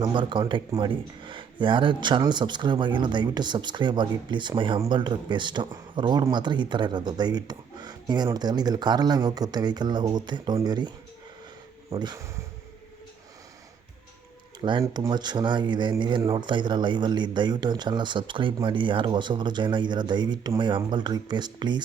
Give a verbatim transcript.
Number contact ಮಾಡಿ. ಯಾರ್ಯಾರು channel subscribe ಆಗಿಲ್ಲ ದಯವಿಟ್ಟು ಸಬ್ಸ್ಕ್ರೈಬ್ ಆಗಿ please, my humble request. Road ಮಾತ್ರ ಈ ಥರ ಇರೋದು, ದಯವಿಟ್ಟು ನೀವೇ ನೋಡ್ತೀರಲ್ಲ, ಇದರಲ್ಲಿ ಕಾರೆಲ್ಲ ಹೋಗುತ್ತೆ, ವೆಹಿಕಲ್ ಹೋಗುತ್ತೆ, ಡೋಂಟ್ ವೆರಿ. ನೋಡಿ ಲ್ಯಾಂಡ್ ತುಂಬ ಚೆನ್ನಾಗಿದೆ, ನೀವೇ ನೋಡ್ತಾ ಇದ್ದೀರ ಲೈವಲ್ಲಿ. ದಯವಿಟ್ಟು ಒಂದು ಚಾನಲ್ ಸಬ್ಸ್ಕ್ರೈಬ್ ಮಾಡಿ. ಯಾರು ಹೊಸಬರು ಜಾಯ್ನ್ ಆಗಿದ್ದೀರಾ ದಯವಿಟ್ಟು ಮೈ ಹಂಬಲ್ ರಿಕ್ವೆಸ್ಟ್ ಪ್ಲೀಸ್.